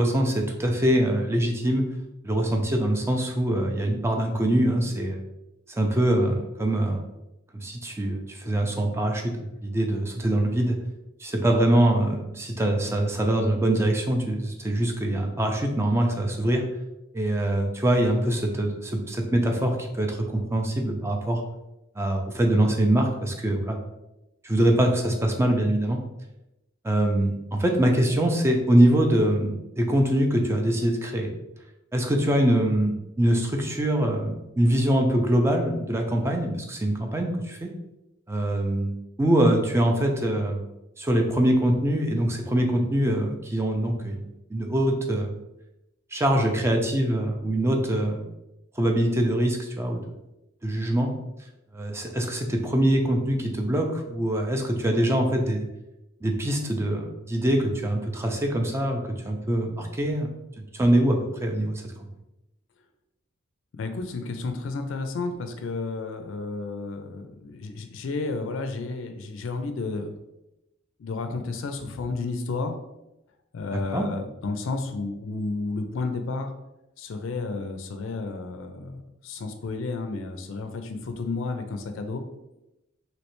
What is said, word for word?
ressens, c'est tout à fait, heu, légitime de le ressentir dans le sens où, heu, il y a une part d'inconnu, hein. C'est c'est un peu, heu, comme, heu, comme si tu tu faisais un saut en parachute. L'idée de sauter dans le vide, tu sais pas vraiment, heu, si tu ça ça va dans la bonne direction, tu sais juste qu'il y a un parachute normalement que ça va s'ouvrir et heu, tu vois, il y a un peu cette, ce cette métaphore qui peut être compréhensible par rapport à au fait de lancer une marque parce que, voilà, tu voudrais pas que ça se passe mal, bien évidemment. Hem, en fait, ma question, c'est au niveau de des contenus que tu as décidé de créer. Est-ce que tu as une, hem, une structure, heu, une vision un peu globale de la campagne? Parce que c'est une campagne que tu fais. Hem, ou, heu, tu es en fait, heu, sur les premiers contenus et donc ces premiers contenus, heu, qui ont donc une haute, heu, charge créative, heu, ou une haute, heu, probabilité de risque, tu vois? Ou de de jugement. Heu, c'est est-ce que c'est tes premiers contenus qui te bloquent ou, heu, est-ce que tu as déjà en fait des des pistes de d'idées que tu as un peu tracées comme ça, que tu as un peu marquées? Tu tu en es où à peu près au niveau de cette campagne? Bah, écoute, c'est une question très intéressante parce que, heu, j'ai j'ai, heu, voilà, j'ai j'ai j'ai envie de de raconter ça sous forme d'une histoire, D'accord, heu, dans le sens où où le point de départ serait, heu serait, heu, sans spoiler, hein, mais, heu, serait en fait une photo de moi avec un sac à dos